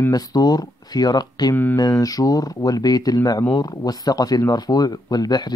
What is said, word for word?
مستور في رق منشور والبيت المعمور والسقف المرفوع والبحر